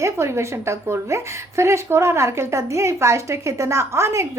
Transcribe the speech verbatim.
পরিবেশনটা করবে। ফ্রেশ করা নারকেলটা দিয়ে এই পায়েসটা খেতে না অনেক